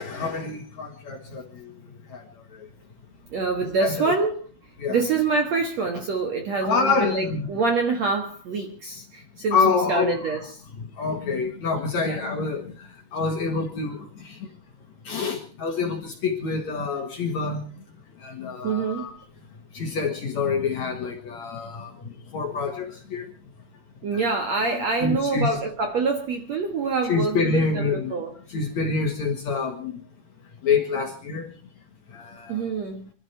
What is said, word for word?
How many contracts have you had already? Uh, with this one, Yeah. this is my first one, so it has only been Ah, like one and a half weeks since we started oh, this. okay. No, because I, I was, I was able to, I was able to speak with uh, Shiva, and uh, Mm-hmm. she said she's already had like uh, four projects here. Yeah, I I And know about she's a couple of people who have she's worked been with them here. before. She's been here since um, late last year. Uh, Mm-hmm.